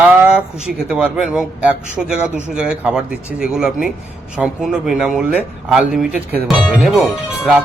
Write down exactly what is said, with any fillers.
খুশি খেতে পারবেন এবং একশো জায়গা দুশো জায়গায় খাবার দিচ্ছে, যেগুলো আপনি সম্পূর্ণ বিনামূল্যে আনলিমিটেড খেতে পারবেন। এবং